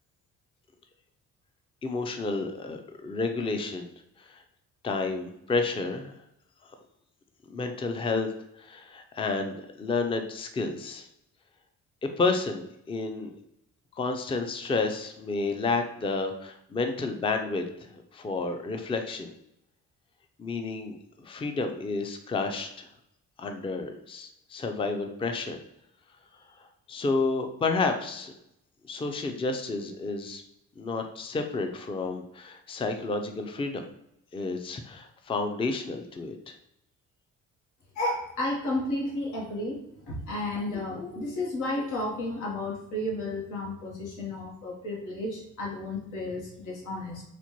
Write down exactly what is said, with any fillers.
emotional uh, regulation, time, pressure, mental health, and learned skills. A person in constant stress may lack the mental bandwidth for reflection, meaning freedom is crushed under s- survival pressure. So perhaps social justice is not separate from psychological freedom, it's foundational to it. I completely agree. And uh, this is why talking about free will from position of uh, privilege alone feels dishonest.